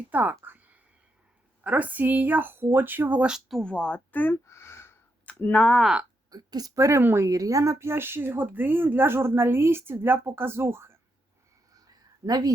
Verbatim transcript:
І так, Росія хоче влаштувати на якесь перемир'я на п'ять-шість годин для журналістів, для показухи. Навіщо?